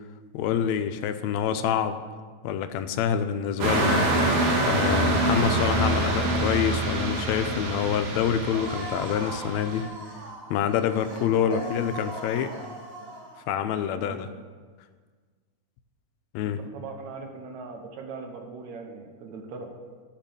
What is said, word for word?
وقول لي شايف إن هو صعب ولا كان سهل بالنسبة لك؟ آه، محمد صلاح عمل أداء كويس ولا أنت شايف إن هو الدوري كله كان تعبان السنة دي ما عدا ليفربول هو الوحيد اللي كان فايق فعمل الأداء ده؟ مم. طبعا انا عارف ان انا بشجع ليفربول يعني في انجلترا.